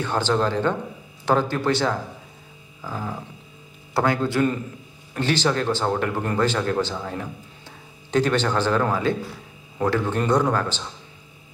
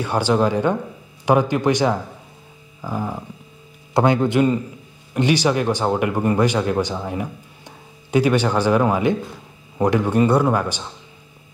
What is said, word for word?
खर्च गरेर तर त्यो पैसा तपाईको जुन लिइसकेको छ होटल बुकिङ भइसकेको छ हैन त्यति पैसा खर्च गरेर उहाँले होटल बुकिङ गर्नु भएको छ।